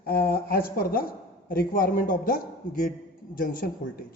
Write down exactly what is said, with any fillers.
uh, as per the requirement of the gate junction voltage.